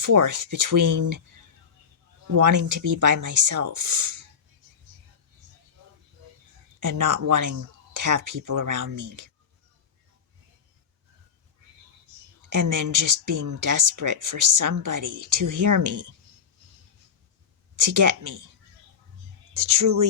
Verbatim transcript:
forth between wanting to be by myself and not wanting to have people around me. And then just being desperate for somebody to hear me, to get me, to truly